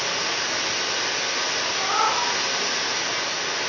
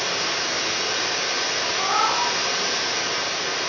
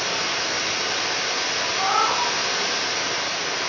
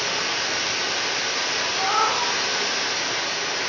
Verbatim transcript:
(no speech)